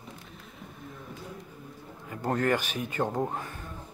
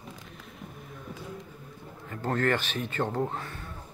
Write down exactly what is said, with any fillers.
Un bon vieux R C I turbo.